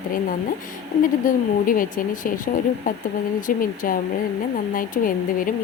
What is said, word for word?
അത്രയും നന്ന്. എന്നിട്ട് ഇതൊന്ന് മൂടി വെച്ചതിന് ശേഷം ഒരു പത്ത് പതിനഞ്ച് മിനിറ്റ് ആകുമ്പോൾ തന്നെ നന്നായിട്ട് വെന്ത് വരും.